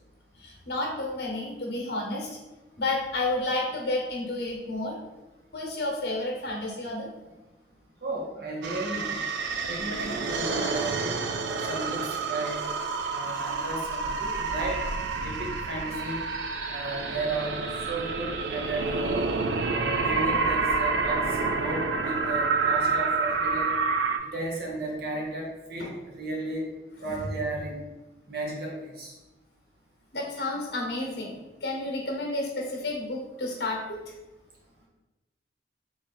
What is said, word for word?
Not too many, to be honest, but I would like to get into it more. Who is your favorite fantasy author? Oh, I really enjoy some books by uh, Anderson. Do you like epic fantasy? Uh, they are so good at uh, giving themselves out with the cast of uh, hidden details and the character feel really brought there in magical place. That sounds amazing. Can you recommend a specific book to start with?